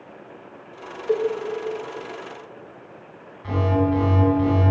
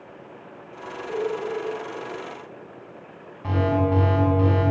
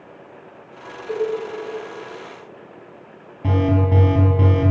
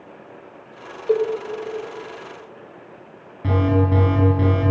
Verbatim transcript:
(no speech)